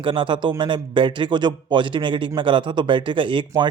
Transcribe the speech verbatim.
करना था, तो मैंने बैटरी को जो पॉजिटिव नेगेटिव में करा था, तो बैटरी का एक पॉइंट